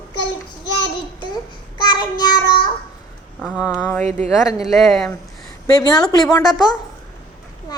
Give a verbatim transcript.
ആ വൈദിക അറിഞ്ഞില്ലേ? ബേബി നാളെ കുളി പോണ്ടപ്പോ